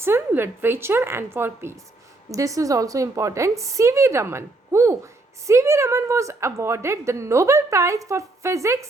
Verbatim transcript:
literature and for peace. This is also important. C V Raman. Who? C V Raman was awarded the Nobel Prize for Physics